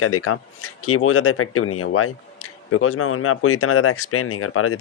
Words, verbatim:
क्या देखा कि वो ज़्यादा इफेक्टिव नहीं है। वाई? बिकॉज मैं उनमें आपको इतना ज़्यादा एक्सप्लेन नहीं कर पा रहा